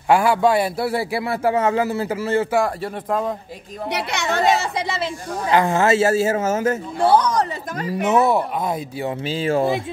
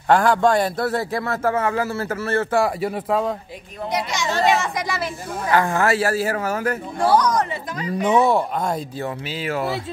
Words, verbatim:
Ajá, vaya, entonces, ¿qué más estaban hablando mientras no yo estaba? Yo no estaba. De que a dónde va a ser la aventura. Ajá, ¿ya dijeron a dónde? No, lo estaban esperando. No, ay, Dios mío.